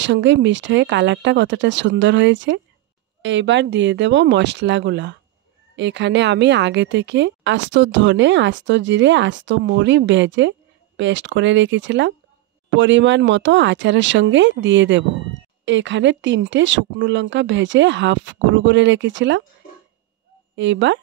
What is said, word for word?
সঙ্গে মিক্সড হয়ে কালারটা কতটা সুন্দর হয়েছে। এইবার দিয়ে দেব মশলাগুলা। এখানে আমি আগে থেকে আস্ত ধনে, আস্ত জিরে, আস্ত মরি ভেজে পেস্ট করে রেখেছিলাম। পরিমাণ মতো আচারের সঙ্গে দিয়ে দেব। এখানে তিনটে শুকনো লঙ্কা ভেজে হাফ গুঁড়ো করে রেখেছিলাম। এইবার